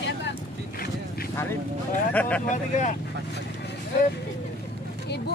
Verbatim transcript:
Arif. Satu, dua, tiga. Ibu.